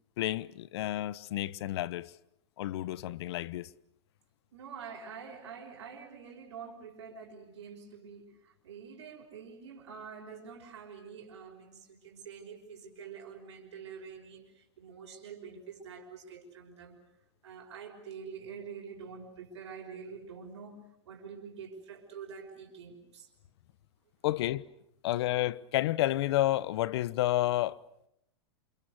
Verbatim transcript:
playing uh, snakes and ladders or Ludo, something like this. No, I, I, I, I really don't prefer that e-games to be e-game. E-game uh, does not have any uh, means we can say any physical or mental or any emotional benefits that was get from them. Uh, I really, I really don't prefer. I really don't know what will we get fr- through that e-games. Okay. Uh, can you tell me the what is the